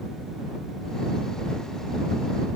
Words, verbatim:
(no speech)